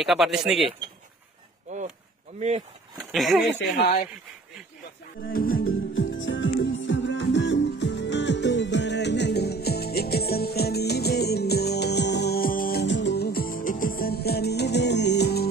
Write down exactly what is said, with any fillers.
Makeup artist nih, Ki. Oh, Mami. Mami, say hi.